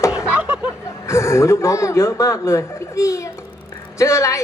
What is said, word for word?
โอ้ยลูกน้องมึงเยอะมากเลย ชื่ออะไร